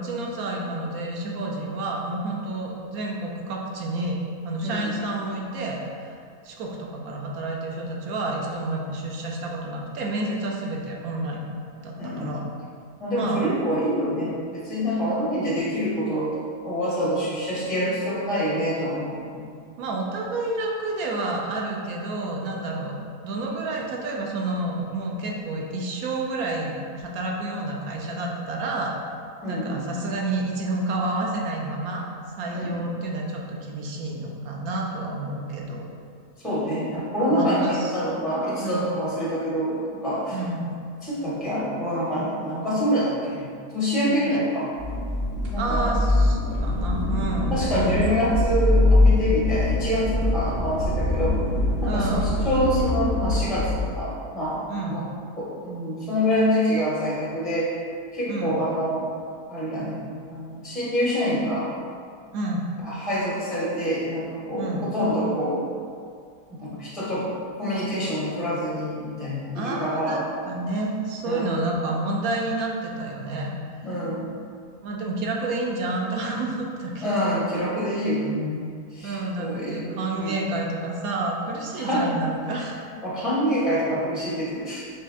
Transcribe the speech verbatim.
うちのさ今の税理士法人は本当全国各地にあの社員さんを置いて、うん、四国とかから働いてる人たちは一度もやっぱ出社したことなくて、面接は全てオンラインだったから、うん、でもそれもいいよね。別になんかオンラインでできることをわざわざ出社してやる必要ないよねと思う。まあお互い楽ではあるけど、なんだろう、どのぐらい、例えばそのもう結構一生ぐらい働くような会社だったら、なんかさすがに一度も顔合わせないまま採用っていうのはちょっと厳しいのかなとは思うけど。そうね、コロナ禍にあったのがいつだったか忘れたけど、とか、いつだっけ、あれ、コロナ禍に、なんかそれだっけ、年明けぐらいか。ああ、そうだな。確かじゅうがつ明けてみたいな、いちがつとか忘れたけど、なんかちょうどそのしがつとか、まあ、そのぐらいの時期が在宅で、結構あの、新入社員が配属されて、なんかこう、うん、ほとんどこうなんか人とコミュニケーションを取らずにみたいな。ああ、ね、そういうのなんか問題になってたよね。うん。まあでも気楽でいいんじゃんと思ったけど。ああ、気楽でいいよ。うん、だって歓迎会とかさ、苦しいじゃん。なんか歓迎会とか苦しいけど。